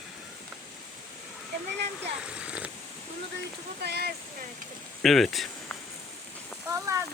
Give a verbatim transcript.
Emel amca, bunu da YouTube'a koyarsın artık. Evet. Vallahi